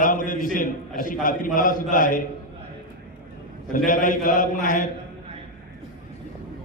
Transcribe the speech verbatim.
काळामध्ये दिसेल अशी खात्री मला सुद्धा आहे. संध्याकाळी कलागुण आहेत,